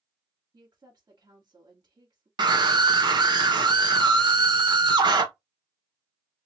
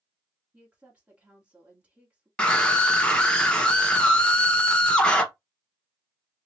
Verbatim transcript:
He accepts the counsel and takes